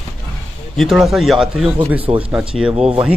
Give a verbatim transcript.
ये थोड़ा सा यात्रियों को भी सोचना चाहिए, वो वहीं